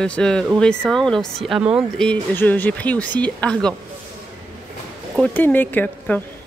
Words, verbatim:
Euh, au raisin, on a aussi amande et j'ai pris aussi argan. Côté make-up,